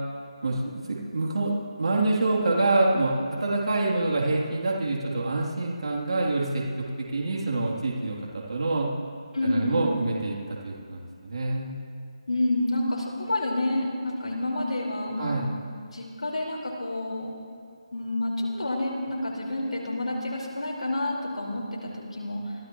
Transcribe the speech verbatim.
もう向こう周りの評価がもう温かいものが平均だというちょっと安心感がより積極的にその地域の方との流れも埋めていったということなんですよね。うん、なんかそこまでね、なんか今までは、はい、実家でなんかこう、うん、まあちょっとはね、なんか自分って友達が少ないかなとか思ってた時も